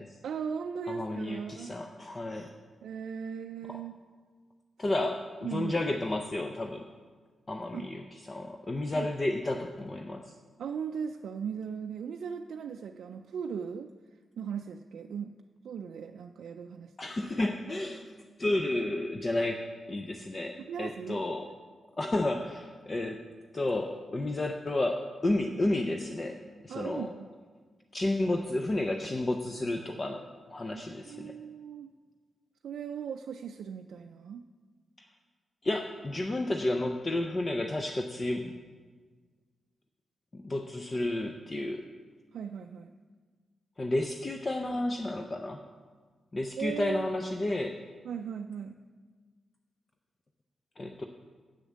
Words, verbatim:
ああ、本当です天海祐希か？さん。はい。えー、ただ、存じうん。上げてますよ、多分。天あ、海祐希さんは。海え、猿でいたと思います。あ、本当ですか？海猿で。海猿って何でしたっけ？あの、プールの話ですっけ？うん、プールでなんかやる話でしたっけ？プールじゃないですね。えっ違います？と、えっと、海猿は海、海ですね。あ、その、海。沈没、船が沈没するとかの話あですね。ー、それを阻止するみたいな。いや、自分たちが乗ってる船が確か追没するっていう、はいはいはい。レスキュー隊の話なのかな。レスキュー隊のお話で、ー、はいはいはい。えっと、